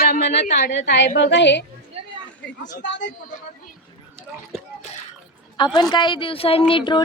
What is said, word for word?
प्रमाणात आढळत आहे बघा. हे आपण काही दिवसांनी ड्रोन